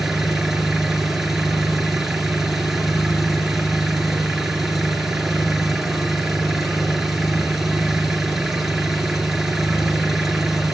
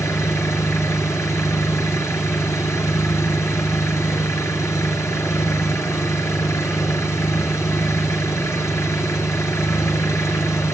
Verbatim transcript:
(no speech)